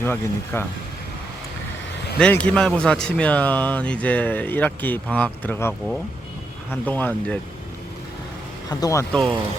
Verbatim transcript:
유학이니까 내일 기말고사 치면 이제 일 학기 방학 들어가고 한동안 이제 한동안 또